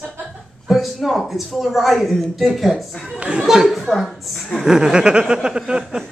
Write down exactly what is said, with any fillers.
But it's not. It's full of rioting and dickheads. Like France.